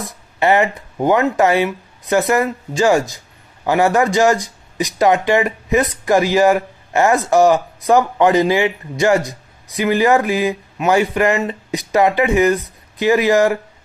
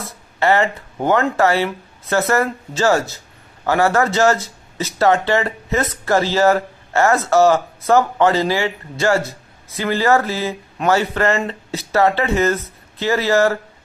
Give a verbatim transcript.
at one time session judge. Another judge started his career as a subordinate judge. Similarly, my friend started his career